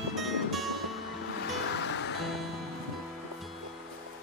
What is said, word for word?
(no speech)